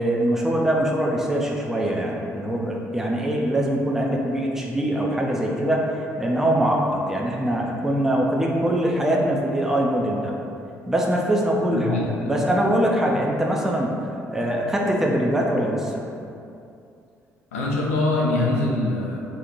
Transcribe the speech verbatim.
المشروع ده مشروع ريسيرش شويه يعني اللي هو يعني ايه لازم يكون اخد بي اتش دي او حاجه زي كده، لان هو معقد. يعني احنا كنا واخدين كل حياتنا في الاي اي موديل ده، بس نفذنا كل حاجه. بس انا بقول لك حاجه، انت مثلا خدت تدريبات ولا لسه؟ انا ان شاء الله يعني هنزل